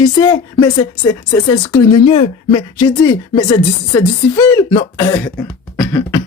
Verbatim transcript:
Tu sais, mais c'est c'est c'est c'est scrogneux. Mais j'ai dit, mais c'est du c'est du civil. Non.